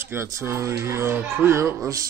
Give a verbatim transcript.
Got to the uh, crib. Let's